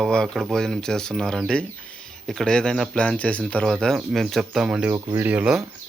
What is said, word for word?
అక్కడ భోజనం చేస్తున్నారండి. ఇక్కడ ఏదైనా ప్లాన్ చేసిన తర్వాత మేము చెప్తామండి ఒక వీడియోలో.